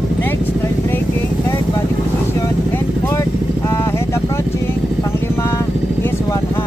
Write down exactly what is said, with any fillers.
Next, third braking, third body position, and fourth, uh, head approaching, panglima is one hand.